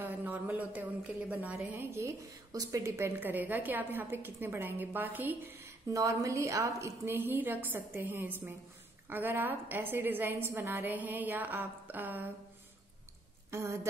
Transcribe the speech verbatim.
Normal होते हैं उनके लिए बना रहे हैं, ये उस पर डिपेंड करेगा कि आप यहाँ पे कितने बढ़ाएंगे। बाकी नॉर्मली आप इतने ही रख सकते हैं इसमें। अगर आप ऐसे डिजाइन्स बना रहे हैं या आप आ, आ,